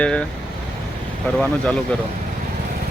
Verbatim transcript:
ફરવાનું ચાલુ કરો.